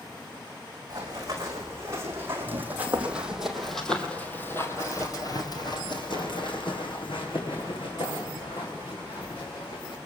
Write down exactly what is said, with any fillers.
(no speech)